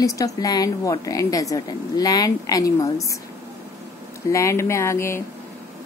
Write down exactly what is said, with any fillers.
List of land, water and desert and land animals. Land में आ गए